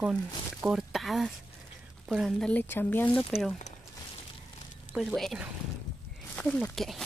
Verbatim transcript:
con cortadas por andarle chambeando, pero pues bueno, es lo que hay.